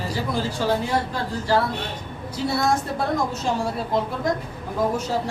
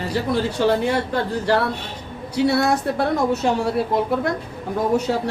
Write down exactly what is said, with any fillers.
যে কোনো রিক্সাওয়ালা নিয়ে আসবে। আর যদি জানান চিনে না আসতে পারেন অবশ্যই আমাদেরকে কল করবেন, আমরা অবশ্যই আপনার